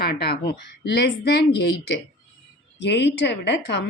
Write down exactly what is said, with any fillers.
Start ஆகும். Less than eight எயிட்டை விட come